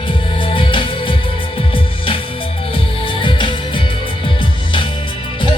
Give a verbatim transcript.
(no speech)